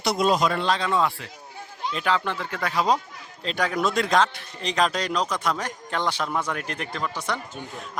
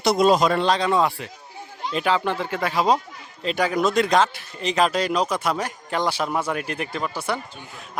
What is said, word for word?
কতগুলো হরেন লাগানো আছে এটা আপনাদেরকে দেখাবো। এটা নদীর ঘাট, এই ঘাটে নৌকা থামে, কেল্লাসার মাজার এটি দেখতে পাচ্ছেন।